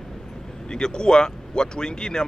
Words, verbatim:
Ingekuwa watu wengine